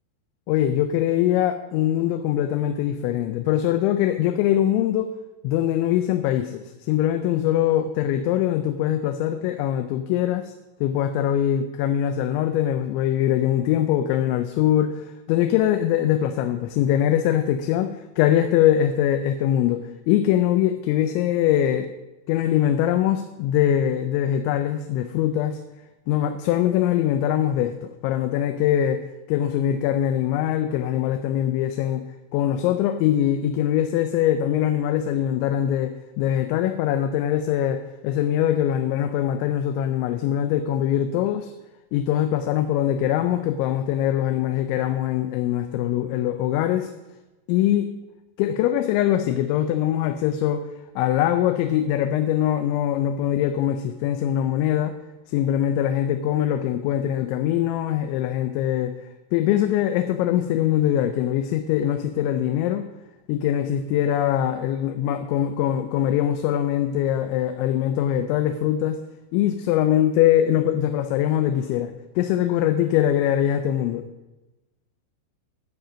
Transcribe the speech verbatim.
Oye, yo quería un mundo completamente diferente, pero sobre todo que yo quería ir a un mundo donde no hubiesen países, simplemente un solo territorio donde tú puedes desplazarte a donde tú quieras. Tú puedes estar hoy camino hacia el norte, me voy a vivir allí un tiempo, o camino al sur, donde yo quiera de- de- desplazarme, pues, sin tener esa restricción que haría este, este, este mundo. Y que no hubie- que hubiese, que nos alimentáramos de, de vegetales, de frutas, no, solamente nos alimentáramos de esto, para no tener que, que consumir carne animal, que los animales también viviesen con nosotros y, y que no hubiese ese, también los animales se alimentaran de, de vegetales para no tener ese, ese miedo de que los animales nos pueden matar y nosotros los animales. Simplemente convivir todos y todos desplazarnos por donde queramos, que podamos tener los animales que queramos en, en nuestros lu- en los hogares. Y que- creo que sería algo así, que todos tengamos acceso al agua, que qui- de repente no, no, no pondría como existencia una moneda. Simplemente la gente come lo que encuentre en el camino, eh, la gente... pi- Pienso que esto para mí sería un mundo ideal, que no existe, no existiera el dinero y que no existiera, el- ma- com- com- comeríamos solamente eh, alimentos vegetales, frutas y solamente nos desplazaríamos donde quisiera. ¿Qué se te ocurre a ti que le agregarías a este mundo?